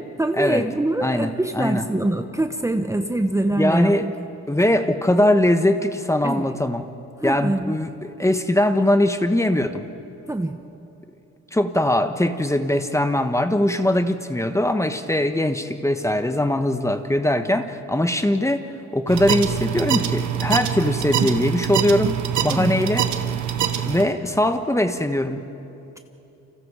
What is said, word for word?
Tabii Evet, bunu aynen, pişmemişsin aynen. onu. Kök sev- sebzelerle yap. Yani ve o kadar lezzetli ki sana anlatamam. Yani bu- eskiden bunların hiçbirini yemiyordum. Tabii. Çok daha tek düze bir beslenmem vardı. Hoşuma da gitmiyordu ama işte gençlik vesaire zaman hızlı akıyor derken ama şimdi o kadar iyi hissediyorum ki her türlü sebzeyi yemiş oluyorum bahaneyle ve sağlıklı besleniyorum.